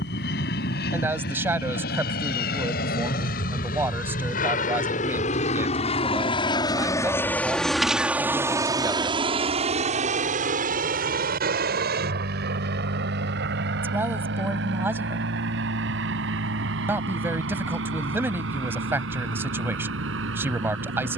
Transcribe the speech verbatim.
And as the shadows crept through the wood before me, and the water, stirred by the rising wind, began to beat below, I accepted the wall and yielded to the other. As well as bored and logical. It would not be very difficult to eliminate you as a factor in the situation, she remarked icily.